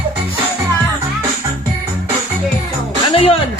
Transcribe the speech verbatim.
Ano yun?